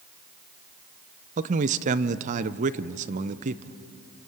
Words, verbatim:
How can we stem the tide of wickedness among the people?